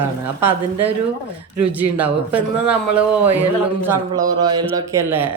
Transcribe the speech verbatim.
ആണ്. അപ്പൊ അതിന്റെ ഒരു രുചി ഉണ്ടാവും. ഇപ്പൊ ഇന്ന് നമ്മള് ഓയിലും സൺഫ്ലവർ ഓയിലും ഒക്കെ അല്ലേ